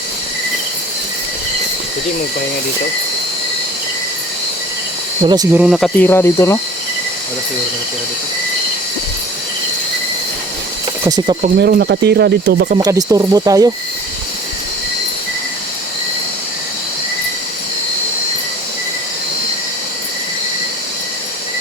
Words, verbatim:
Pwede mong pahinga dito? Wala siguro nakatira dito, no? Wala siguro nakatira dito. Kasi kapag mayroong nakatira dito, baka makadisturbo tayo.